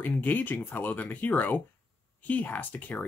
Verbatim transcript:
engaging fellow than the hero, he has to carry